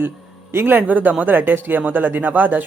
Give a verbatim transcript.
England ವಿರುದ್ಧ ಮೊದಲ ಟೆಸ್ಟ್ಗೆ ಮೊದಲ ದಿನವಾದ